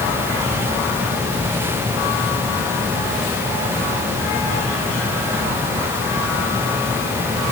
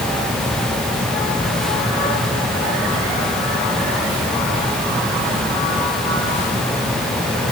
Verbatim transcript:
(no speech)